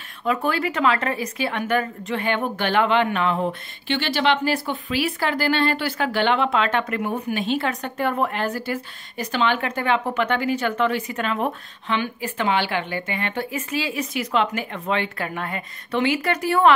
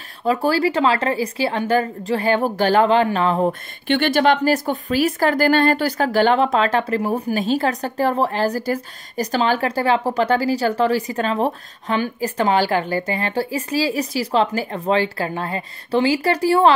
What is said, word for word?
और कोई भी टमाटर इसके अंदर जो है वो गला हुआ ना हो, क्योंकि जब आपने इसको फ्रीज कर देना है तो इसका गला हुआ पार्ट आप रिमूव नहीं कर सकते और वो एज इट इज़ इस्तेमाल करते हुए आपको पता भी नहीं चलता और इसी तरह वो हम इस्तेमाल कर लेते हैं। तो इसलिए इस चीज़ को आपने अवॉइड करना है। तो उम्मीद करती हूँ